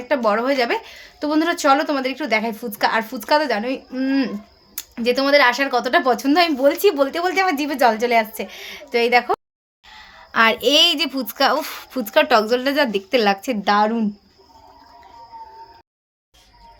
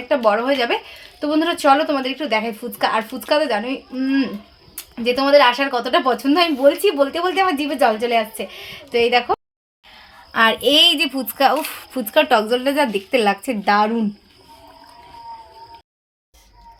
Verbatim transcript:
একটা বড় হয়ে যাবে। তো বন্ধুরা চলো তোমাদের একটু দেখাই ফুচকা। আর ফুচকা তো জানোই যে তোমাদের আসার কতটা পছন্দ, আমি বলছি বলতে বলতে আমার জিভে জল চলে আসছে। তো এই দেখো, আর এই যে ফুচকা, উফ ফুচকার টক জলটা যা দেখতে লাগছে দারুণ।